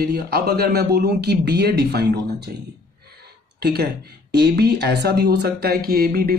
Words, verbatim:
Area. अब अगर मैं बोलूं कि बी ए डिफाइंड होना चाहिए, ठीक है, ए बी ऐसा भी हो सकता है कि ए बी